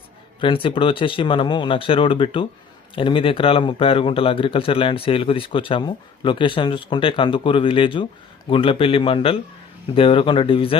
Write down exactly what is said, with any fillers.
Friends ఇప్పుడు వచ్చేసి మనము నక్ష రోడ్ బిట్టు ఎనిమిది ఎకరాల ముప్పై ఆరు గుంటల అగ్రికల్చర్ ల్యాండ్ సేల్కు తీసుకొచ్చాము. లొకేషన్ చూసుకుంటే కందుకూరు విలేజు, గుండ్లపల్లి మండల్, దేవరకొండ డివిజన్.